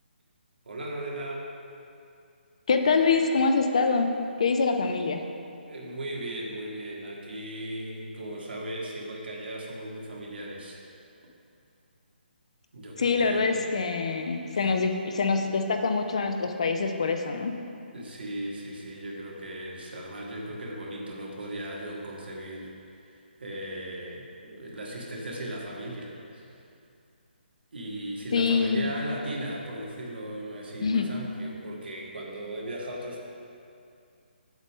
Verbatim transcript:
Hola Lorena. ¿Qué tal, Luis? ¿Cómo has estado? ¿Qué dice la familia? Eh, muy bien, muy bien. Aquí, como sabes, igual que allá, somos muy familiares. Yo creo Sí, la verdad es que que se nos, dif- se nos destaca mucho a nuestros países por eso, ¿no? sí, sí, sí, yo creo que es, además, yo creo que es bonito. No podría yo concebir eh, la existencia sin la familia. Y sin la Sí, familia latina, por decirlo así más amplio, porque cuando he viajado a otros